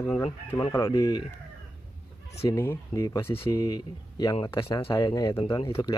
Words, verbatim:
teman-teman. Cuman kalau di sini di posisi yang ngetesnya sayanya ya teman-teman itu kelihatan